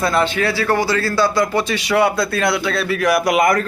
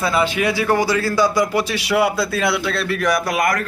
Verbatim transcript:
আর সিরাজি কবুতরি কিন্তু আপনার পঁচিশশো আপনার তিন হাজার টাকায় বিক্রি হয়। আপনার লাউরি